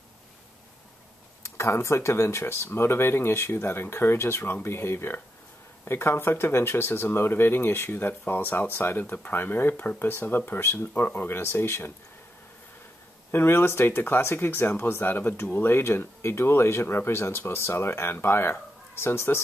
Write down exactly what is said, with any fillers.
Conflict of interest, motivating issue that encourages wrong behavior. A conflict of interest is a motivating issue that falls outside of the primary purpose of a person or organization. In real estate, the classic example is that of a dual agent. A dual agent represents both seller and buyer. Since the